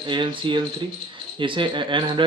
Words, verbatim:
A L C L three, ये से N hundred